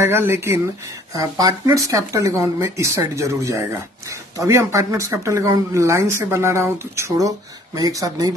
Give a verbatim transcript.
जाएगा, लेकिन partners capital account में इस साइड जरूर जाएगा। तो अभी हम पार्टनर्स कैपिटल अकाउंट लाइन से बना रहा हूं, तो छोड़ो, मैं एक साथ नहीं